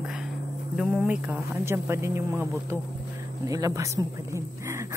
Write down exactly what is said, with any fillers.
Dumumi ka, andyan pa din yung mga buto. Ilabas mo pa din.